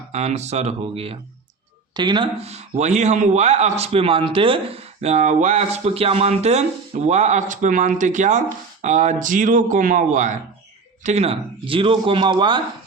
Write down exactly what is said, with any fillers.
Answer हो गया, ठीक है ना। वही हम y अक्ष पे मानते, y अक्ष पे क्या मानते, y अक्ष पे मानते क्या, जीरो कोमा वाई, ठीक ना, जीरो कोमा वाई